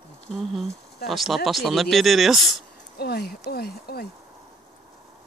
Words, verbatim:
Угу. Так, пошла, на пошла перерез. на перерез. Ой, ой, ой.